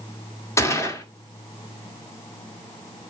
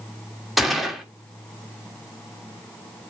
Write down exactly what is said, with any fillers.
(no speech)